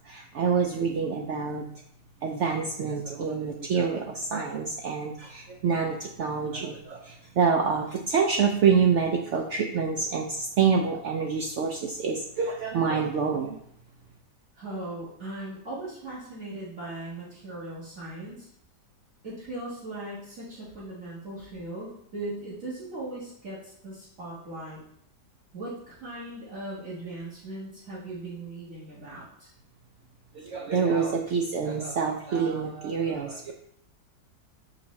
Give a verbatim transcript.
I was reading about advancement in material science and nanotechnology. The uh, potential for new medical treatments and sustainable energy sources is mind blowing. Oh, I'm always fascinated by material science. It feels like such a fundamental field, but it doesn't always get the spotlight. What kind of advancements have you been reading about? There was a piece on self healing materials